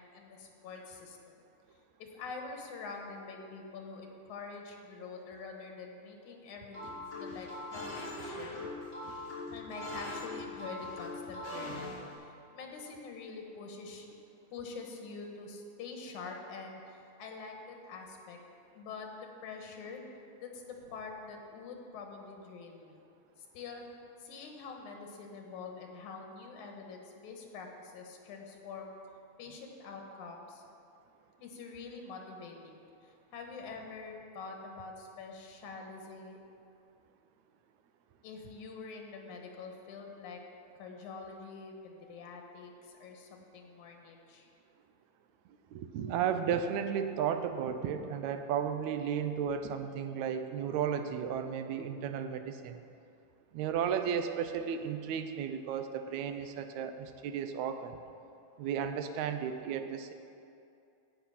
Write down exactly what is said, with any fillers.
and the support system. If I were surrounded by people who encourage growth rather than making everything feel like a competition, I might actually enjoy the constant learning. Medicine really pushes pushes you to stay sharp, and I like that aspect. But the pressure, that's the part that would probably drain me. Still, seeing how medicine evolved and how new evidence-based practices transform patient outcomes is really motivating. Have you ever thought about specializing if you were in the medical field like cardiology, pediatrics, or something more niche? I've definitely thought about it, and I'd probably lean towards something like neurology or maybe internal medicine. Neurology especially intrigues me because the brain is such a mysterious organ. We understand it, yet the